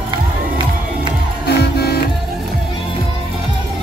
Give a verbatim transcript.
(no speech)